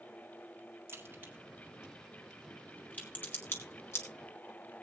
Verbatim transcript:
(no speech)